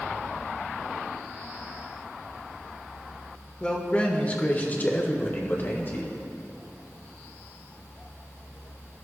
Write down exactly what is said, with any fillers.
Well, Granny's gracious to everybody, but ain't he?